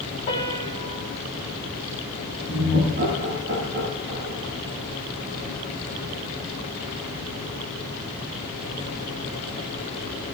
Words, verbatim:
(no speech)